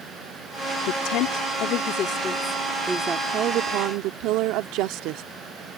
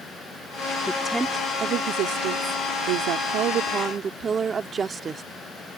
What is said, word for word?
The tent of existence is upheld upon the pillar of justice.